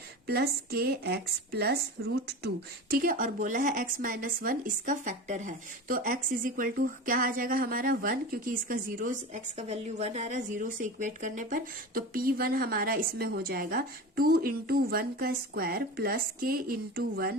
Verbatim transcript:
Plus के x plus root two, ठीक है। और बोला है एक्स माइनस वन इसका फैक्टर है, तो एक्स इज इक्वल टू क्या आ जाएगा हमारा वन, क्योंकि इसका जीरो, एक्स का वैल्यू वन आ रहा है, जीरो से इक्वेट करने पर तो पी वन हमारा इसमें हो जाएगा टू इंटू वन का स्क्वायर प्लस के इंटू वन